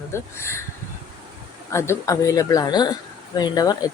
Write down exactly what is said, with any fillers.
അതും അവൈലബിൾ ആണ്. വേണ്ടവർ